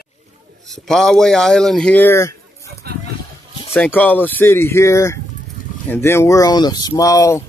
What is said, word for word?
It's Poway Island here, San Carlos City here, and then we're on a small